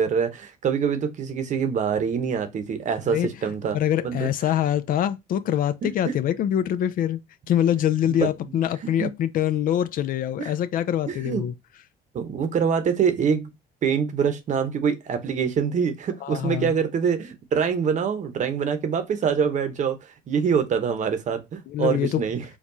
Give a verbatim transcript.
कर रहा है। कभी कभी तो किसी किसी की बारी ही नहीं आती थी, ऐसा भाई, सिस्टम था। और अगर मतलब ऐसा हाल था तो करवाते क्या थे भाई कंप्यूटर पे फिर, कि मतलब जल्दी जल्दी आप अपना अपनी अपनी टर्न लो और चले जाओ, ऐसा क्या करवाते थे वो? तो वो करवाते थे एक पेंट ब्रश नाम की कोई एप्लीकेशन थी। हाँ उसमें क्या हाँ। करते थे, ड्राइंग बनाओ, ड्राइंग बना के वापस आ जाओ, बैठ जाओ। यही होता था हमारे साथ, यार और ये कुछ तो नहीं।